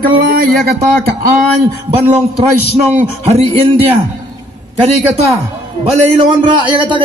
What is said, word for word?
kelaya kata kaan banlong traisnong hari India kadi kata balai lawan rak ya kata